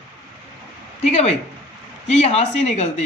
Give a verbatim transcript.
ठीक है भाई, कि यहाँ से निकलती